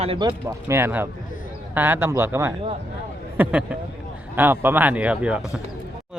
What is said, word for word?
ในเบิร์ดบ่แม่นครับทหารตำรวจก็มาอ้าวประมาณนี้ครับพี่ครับ